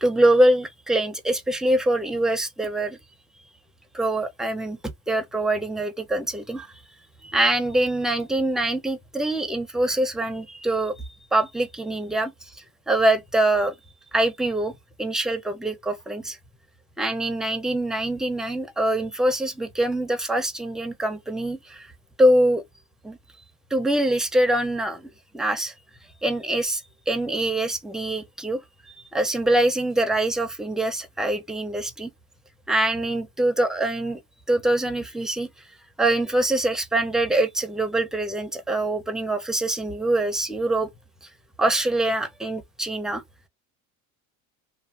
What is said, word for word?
to global clients, especially for U S. They were pro. I mean, they are providing I T consulting. And in nineteen ninety-three, Infosys went to public in India uh, with uh, I P O, initial public offerings. And in nineteen ninety-nine, uh, Infosys became the first Indian company to to be listed on uh, N A S, N S, NASDAQ, uh, symbolizing the rise of India's I T industry. And in, two, thou- in two thousand, if we see, uh, Infosys expanded its global presence, uh, opening offices in U S, Europe, Australia, in China.